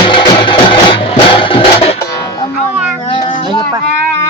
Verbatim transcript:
Ano pa?